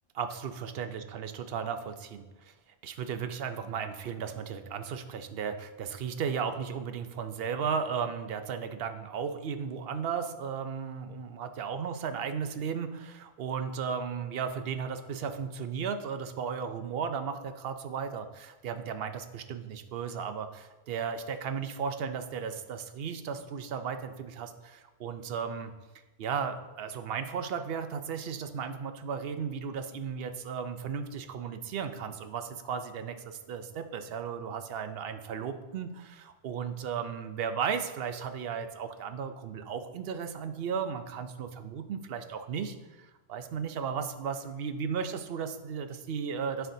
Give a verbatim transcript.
Absolut verständlich, kann ich total nachvollziehen. Ich würde dir wirklich einfach mal empfehlen, das mal direkt anzusprechen. Der das riecht er ja auch nicht unbedingt von selber. Ähm, der hat seine Gedanken auch irgendwo anders, ähm, hat ja auch noch sein eigenes Leben. Und ähm, ja, für den hat das bisher funktioniert. Äh, das war euer Humor, da macht er gerade so weiter. Der, der meint das bestimmt nicht böse, aber der, ich der kann mir nicht vorstellen, dass der das, das riecht, dass du dich da weiterentwickelt hast. Und ähm, ja, also mein Vorschlag wäre tatsächlich, dass wir einfach mal drüber reden, wie du das ihm jetzt, ähm, vernünftig kommunizieren kannst und was jetzt quasi der nächste S äh, Step ist. Ja, du du hast ja einen einen Verlobten und, ähm, wer weiß, vielleicht hatte ja jetzt auch der andere Kumpel auch Interesse an dir. Man kann es nur vermuten, vielleicht auch nicht, weiß man nicht. Aber was was wie wie möchtest du, dass, äh dass die äh, dass